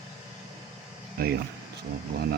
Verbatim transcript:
Ayun. So, buha na.